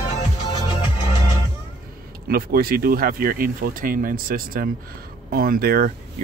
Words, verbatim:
And of course, you do have your infotainment system on there.